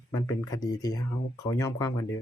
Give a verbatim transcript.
มันเป็นคดีที่เขาเขายอมความกันเด้อ